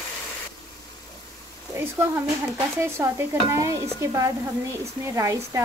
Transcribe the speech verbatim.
तो इसको हमें हल्का से सौते करना है। इसके बाद हमने इसमें राइस डाल